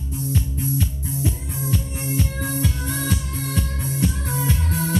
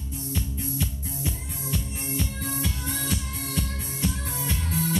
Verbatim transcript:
(no speech)